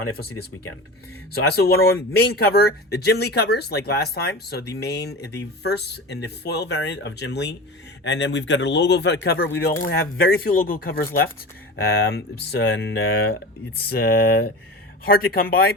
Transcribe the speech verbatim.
on F O C this weekend. So as for one oh one main cover, the Jim Lee covers like last time. So the main, the first and the foil variant of Jim Lee. And then we've got a logo cover. We only have very few logo covers left. Um, it's, an, uh, it's uh, hard to come by,